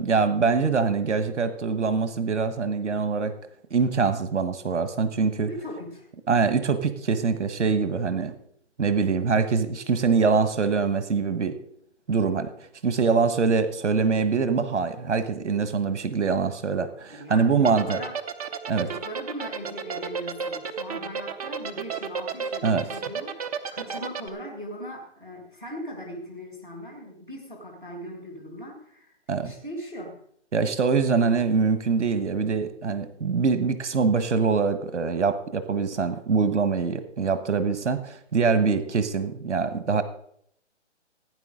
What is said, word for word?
Ya bence de hani gerçek hayatta uygulanması biraz hani genel olarak imkansız bana sorarsan. Çünkü Ütopik. aynen ütopik kesinlikle şey gibi hani ne bileyim herkes hiç kimsenin yalan söylememesi gibi bir durum hani. Hiç kimse yalan söyle söylemeyebilir mi? Hayır. Herkes eninde sonunda bir şekilde yalan söyler. Hani bu mantık. Evet. Çocuklara bunu entegre. Şu an hayatta yedi yaşında, altı yaşında bir Evet. çocuğu kaçamak olarak yalana e, sen ne kadar eğitim verirsen ver bir sokaktan gördüğü durumlar iş Evet. değişiyor. Ya işte o yüzden hani mümkün değil ya. Bir de hani bir, bir kısmı başarılı olarak e, yap, yapabilsen, bu uygulamayı yaptırabilsen, diğer bir kesim yani daha